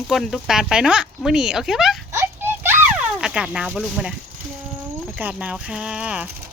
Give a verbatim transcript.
ก้นลูกตาลไปเนาะมื้อนี้โอเคปะอากาศหนาวปะลูกมื้อน่ะอากาศหนาวค่ะ